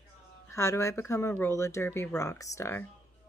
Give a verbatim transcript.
How do I become a roller derby rock star?